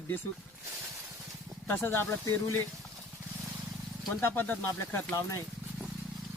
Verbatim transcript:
बेसूर तसंच आपलं पेरूले कोणता पद्धत मग आपल्या खत लावणं आहे